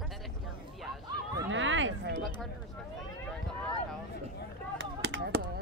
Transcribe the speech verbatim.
Yeah. Nice. But Carter respects that he drives up to our house.